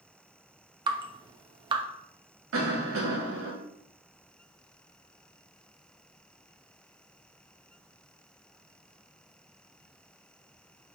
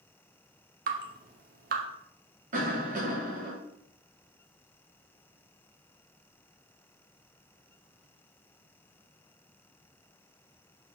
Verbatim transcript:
(no speech)